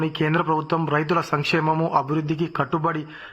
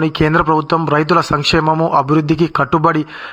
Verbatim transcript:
కేంద్ర ప్రభుత్వం రైతుల సంక్షేమము అభివృద్ధికి కట్టుబడి